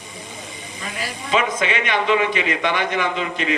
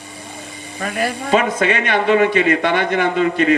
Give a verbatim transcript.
पण सगळ्यांनी आंदोलन केली, तानाजीने आंदोलन केली,